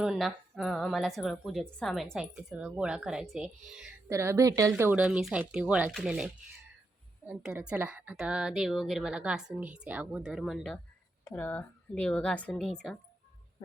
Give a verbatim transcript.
म्हणून ना आम्हाला सगळं पूजेचं सामान साहित्य सगळं गोळा करायचं आहे, तर भेटेल तेवढं मी साहित्य गोळा केलेलं आहे. तर चला आता देव वगैरे मला घासून घ्यायचं आहे अगोदर म्हणलं, तर देव घासून घ्यायचं.